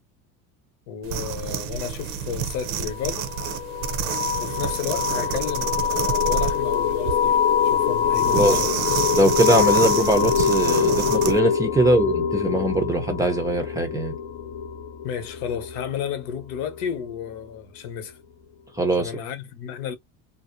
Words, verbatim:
و- وانا اشوف سايت الريجارد، وفي نفس الوقت هكلم ولا احمد ولا ستيف اشوفهم هيجوا. لو لو كده اعمل لنا جروب على الواتس، ضيفنا كلنا فيه كده ونتفق معاهم برضو لو حد عايز يغير حاجة يعني. ماشي خلاص، هعمل انا الجروب دلوقتي وعشان نسخن، عشان خلاص. انا عارف ان احنا